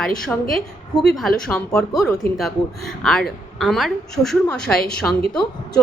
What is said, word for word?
বাড়ির সঙ্গে খুবই ভালো সম্পর্ক রথিন কাকুর, আর আমার শ্বশুরমশাইয়ের সঙ্গে তো